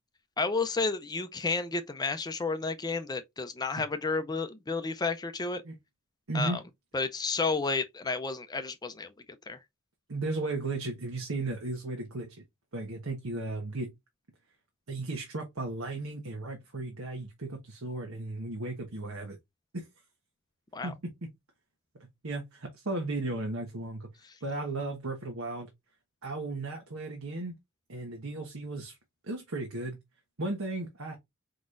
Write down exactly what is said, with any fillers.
I will say that you can get the Master Sword in that game that does not have a durability factor to it. Mm-hmm. Um, but it's so late, and I wasn't. I just wasn't able to get there. There's a way to glitch it. If you've seen that, there's a way to glitch it. Like I think you uh, get you get struck by lightning, and right before you die, you pick up the sword, and when you wake up, you'll have it. Wow. Yeah, I saw a video on it not too long ago. But I love Breath of the Wild. I will not play it again. And the D L C was it was pretty good. One thing I